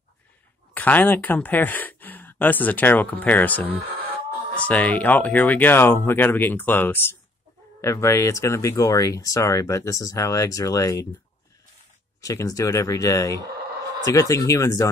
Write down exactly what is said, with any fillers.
kind of compare. This is a terrible comparison. Say, oh, here we go. We got to be getting close. Everybody, it's going to be gory. Sorry, but this is how eggs are laid. Chickens do it every day. It's a good thing humans don't.